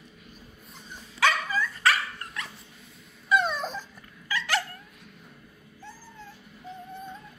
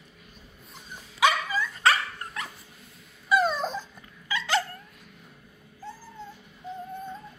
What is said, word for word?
(no speech)